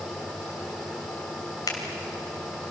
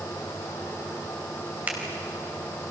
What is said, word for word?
(no speech)